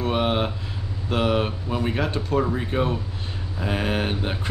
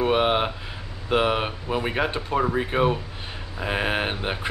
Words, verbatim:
Uh, the when we got to Puerto Rico and uh,